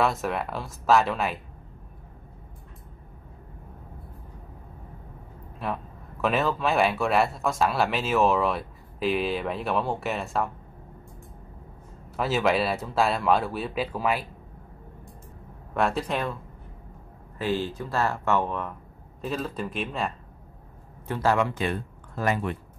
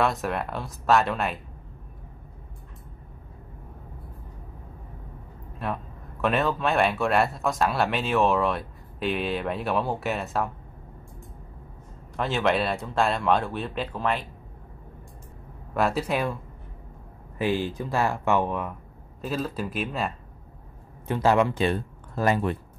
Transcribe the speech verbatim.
Đó sẽ bạn ấn Start chỗ này. Đó. Còn nếu mấy bạn cô đã có sẵn là manual rồi thì bạn chỉ cần bấm OK là xong. Đó, như vậy là chúng ta đã mở được Windows Update của máy. Và tiếp theo thì chúng ta vào cái cái nút tìm kiếm nè, chúng ta bấm chữ Language